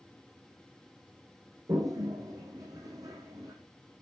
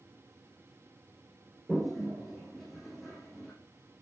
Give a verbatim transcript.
(no speech)